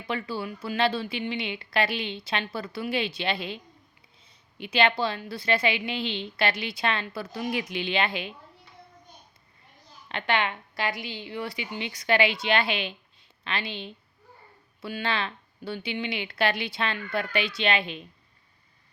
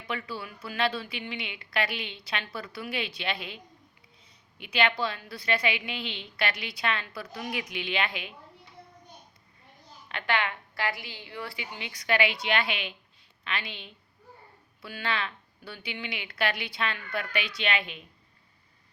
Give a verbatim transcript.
पलटून पुन्हा दोन तीन मिनिट कारली छान परतून घ्यायची आहे. इथे आपण दुसऱ्या साईडनेही कारली छान परतून घेतलेली आहे. आता कारली व्यवस्थित मिक्स करायची आहे आणि पुन्हा दोन तीन मिनिट कारली छान परतायची आहे.